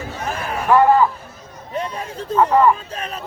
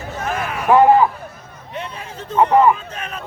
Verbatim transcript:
आता